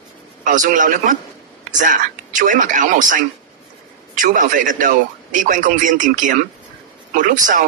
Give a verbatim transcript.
Bảo Dung lau nước mắt. Dạ, chú ấy mặc áo màu xanh. Chú bảo vệ gật đầu, đi quanh công viên tìm kiếm. Một lúc sau,